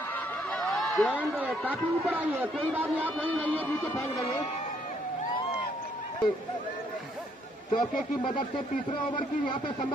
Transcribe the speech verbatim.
काफी ऊपर आई है, कोई बात नहीं, आप वहीं रहिए, नीचे फेंक देंगे। चौके की मदद से तीसरे ओवर की यहाँ पे